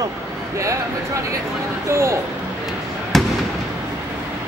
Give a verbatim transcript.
Yeah, and we're trying to get through the door.